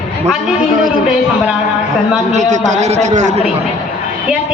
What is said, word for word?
हल्ली हिंदू हृदय सम्राट सन्माननीय बाळासाहेब ठाकरे या